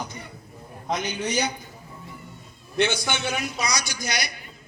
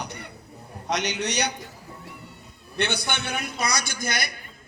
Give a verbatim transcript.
Hallelujah. व्यवस्था विवरण पांच अध्याय